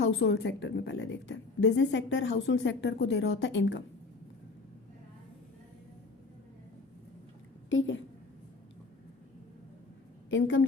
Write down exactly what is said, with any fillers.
House hold sector में पहले देखते हैं। Business sector house hold sector को दे रहा होता है इनकम, ठीक है। इनकम